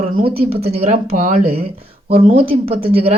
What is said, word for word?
ஒரு நூற்றி முப்பத்தஞ்சு கிராம் பால், ஒரு நூற்றி முப்பத்தஞ்சு கிராம்